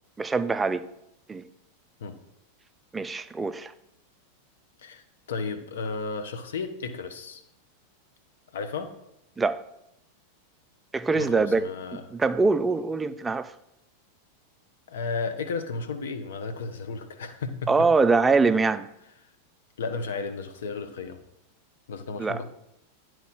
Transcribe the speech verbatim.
بشبه عليه دي. مم. ماشي قول. طيب آه شخصية إكرس، عارفها؟ لا إيكوريس ده خلاص ده ما طب قول قول قول يمكن أعرف. آه إكرس كان مشهور بإيه؟ ما ده كنت هسألهولك. اه ده عالم يعني. لا ده مش عارف، ده شخصية إغريقية بس كان مشهور لا بإيه؟